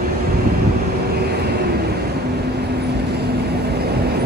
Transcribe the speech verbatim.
(no speech)